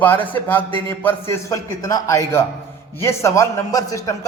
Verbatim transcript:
बारह से भाग देने पर शेषफल कितना आएगा। ये सवाल नंबर सिस्टम का